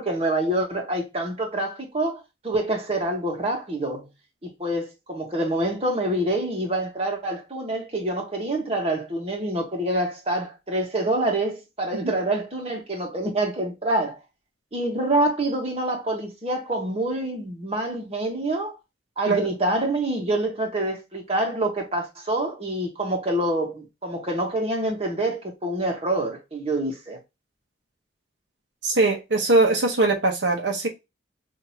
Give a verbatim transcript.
que en Nueva York hay tanto tráfico, tuve que hacer algo rápido. Y pues como que de momento me viré y iba a entrar al túnel, que yo no quería entrar al túnel y no quería gastar trece dólares para entrar al túnel que no tenía que entrar. Y rápido vino la policía con muy mal genio a gritarme y yo le traté de explicar lo que pasó y como que, lo, como que no querían entender que fue un error que yo hice. Sí, eso, eso suele pasar. Así